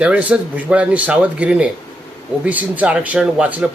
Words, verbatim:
त्यावेळेसच भुजबळांनी सावधगिरीने ओबीसींचं आरक्षण वाचलं